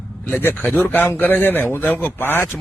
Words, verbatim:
એટલે જે ખજૂર કામ કરે છે ને, હું તો એમ કહું પાંચ